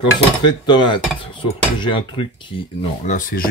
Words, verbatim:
Concentré de tomate. Sauf que j'ai un truc qui... Non, là c'est